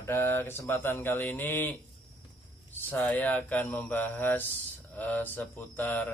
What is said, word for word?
Pada kesempatan kali ini saya akan membahas uh, seputar